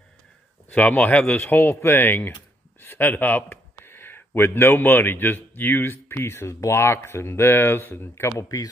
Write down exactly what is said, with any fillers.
So I'm going to have this whole thing set up with no money, just used pieces, blocks and this and a couple pieces